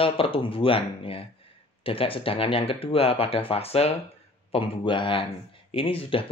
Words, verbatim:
pertumbuhan ya. Sedangkan yang kedua pada fase pembuahan. Ini sudah